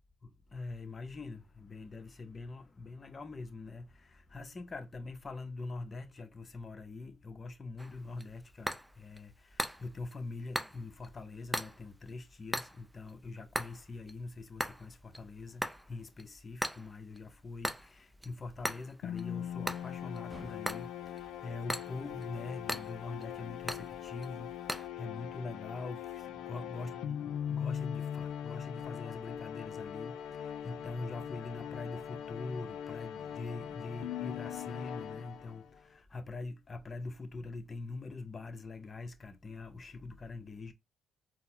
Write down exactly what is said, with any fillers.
É, imagino, bem, deve ser bem, lo- bem legal mesmo, né? Assim, cara, também falando do Nordeste, já que você mora aí, eu gosto muito do Nordeste, cara. É, eu tenho família em Fortaleza, né? Tenho três tias, então eu já conheci aí, não sei se você conhece Fortaleza em específico, mas eu já fui em Fortaleza, cara, e eu sou apaixonado por aí. É, o povo, né, do, do Nordeste é muito receptivo, é muito legal, go- gosta, gosta, de, fa- gosta de fazer as brincadeiras ali. Então eu já fui ali na Praia do Futuro, Praia de, de Iracema, né? Então a praia, a praia do Futuro ali tem inúmeros bares legais, cara. Tem a- o Chico do Caranguejo.